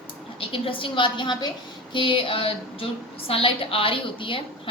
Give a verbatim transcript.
एक इंटरेस्टिंग बात यहाँ पे कि जो सनलाइट आ रही होती है